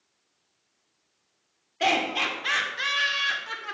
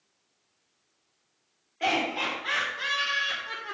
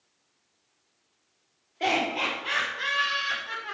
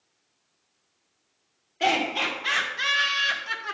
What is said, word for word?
(no speech)